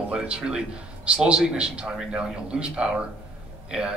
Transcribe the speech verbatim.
But it's really slows the ignition timing down, you'll lose power, and